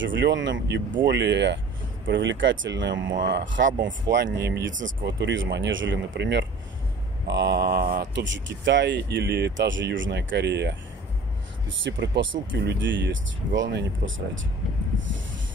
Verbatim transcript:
оживленным и более привлекательным хабом в плане медицинского туризма, нежели, например, тот же Китай или та же Южная Корея. То есть все предпосылки у людей есть. Главное не просрать.